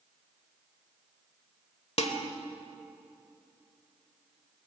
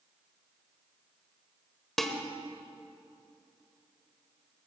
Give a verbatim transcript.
(no speech)